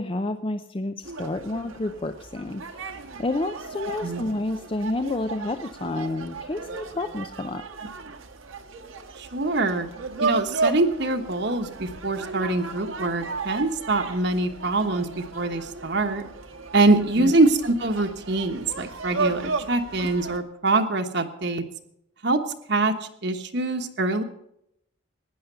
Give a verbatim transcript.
have my students start more group work soon. It helps to know some ways to handle it ahead of time in case any problems come up. Sure. You know, setting clear goals before starting group work can stop many problems before they start. And using simple routines like regular check ins or progress updates helps catch issues early